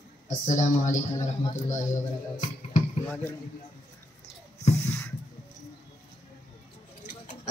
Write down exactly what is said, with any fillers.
अस्सलामु अलैकुम वरहमतुल्लाहि वबरकातुहू।